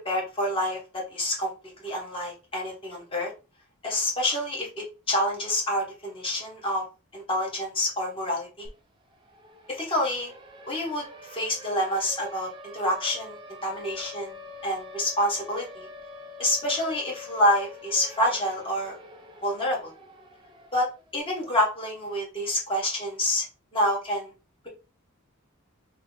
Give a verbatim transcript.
prepared for life that is completely unlike anything on Earth, especially if it challenges our definition of intelligence or morality. Ethically, we would face dilemmas about interaction, contamination, and responsibility, especially if life is fragile or vulnerable. But even grappling with these questions now can